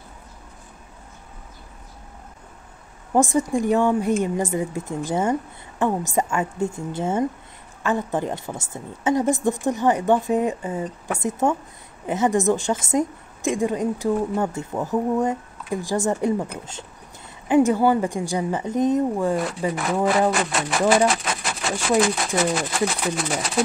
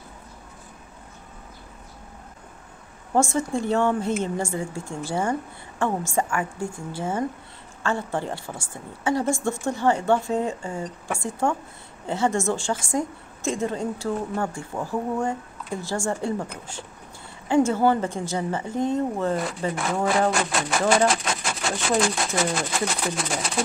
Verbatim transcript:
وصفتنا اليوم هي منزلة باذنجان أو مسقعة باذنجان على الطريقة الفلسطينية. أنا بس ضفت لها إضافة بسيطة، هذا ذوق شخصي، بتقدروا أنتوا ما تضيفوه، هو الجزر المبروش. عندي هون باذنجان مقلي وبندورة ورب بندورة وشوية فلفل